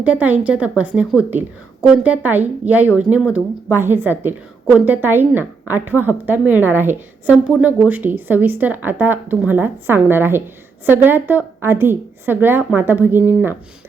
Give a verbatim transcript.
कोणत्या ताईंच्या तपासण्या होतील, कोणत्या ताई या योजनेमधून बाहेर जातील, कोणत्या ताईंना आठवा हप्ता मिळणार आहे, संपूर्ण गोष्टी सविस्तर आता तुम्हाला सांगणार आहे। सगळ्यात आधी सगळ्या माता भगिनींना